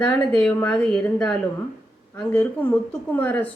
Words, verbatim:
பிரதான தெய்வமாக இருந்தாலும் அங்கே இருக்கும் முத்துக்குமார